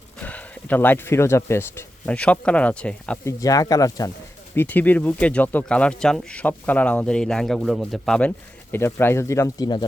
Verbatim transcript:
এটা লাইট ফিরোজা পেস্ট, মানে সব কালার আছে, আপনি যা কালার চান, পৃথিবীর বুকে যত কালার চান সব কালার আমাদের এই লেহেঙ্গাগুলোর মধ্যে পাবেন। এটার প্রাইসও দিলাম তিন হাজার